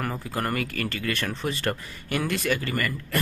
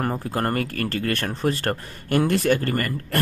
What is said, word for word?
of economic integration. Full stop. In this agreement